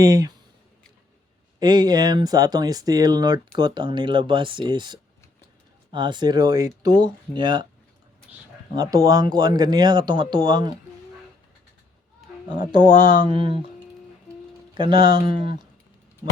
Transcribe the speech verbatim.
A M sa atong S T L Northcote ang nilabas is uh, zero eight two nya. Ang atuang kuan ganiya katong atuang ang atuang kanang